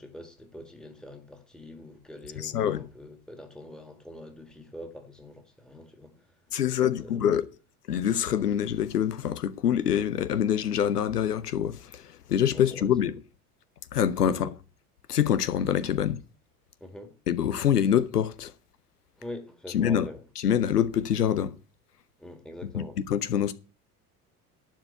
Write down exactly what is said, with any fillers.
Je sais pas si tes potes ils viennent faire une partie ou vous calez C'est ça, ou ouais. un peu peut-être un tournoi, un tournoi de FIFA par exemple, j'en sais rien, tu vois. C'est ça, du coup, bah, l'idée serait d'aménager la cabane pour faire un truc cool et aménager le jardin derrière, tu vois. Déjà, je sais pas si tu vois, Intéressant. mais euh, quand, enfin, tu sais, quand tu rentres dans la cabane, Mhm. et ben au fond, il y a une autre porte Oui, ça qui je me mène à, rappelle. qui mène à l'autre petit jardin. Mm, exactement. Et quand tu vas dans